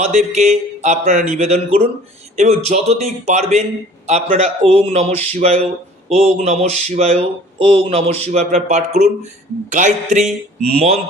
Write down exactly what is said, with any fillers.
মহাদেবকে আপনারা নিবেদন করুন এবং যতদিক পারবেন আপনারা ওং নমঃ শিবায়, ওং নমঃ শিবায়, ওং নমঃ শিবায় আপনারা পাঠ করুন। গায়ত্রী মন্ত্র